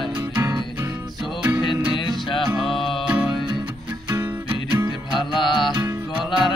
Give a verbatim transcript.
চোখে নেশা হয় পিরিতে ভালা গলার